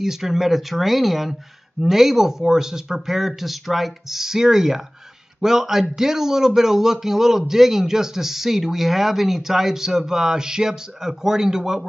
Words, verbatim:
Eastern Mediterranean naval forces prepared to strike Syria. Well, I did a little bit of looking, a little digging just to see, do we have any types of uh, ships according to what